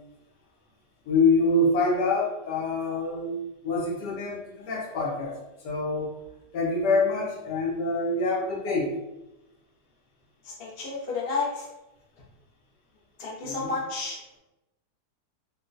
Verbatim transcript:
We will find out uh, once you tune in to the next podcast. So thank you very much, and uh, you have a good day. Stay tuned for the next. Thank you so much.